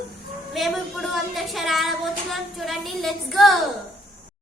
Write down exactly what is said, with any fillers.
మేము ఇప్పుడు అంత్యాక్షరి ఆడబోతున్నాం. చూడండి, లెట్స్ గో.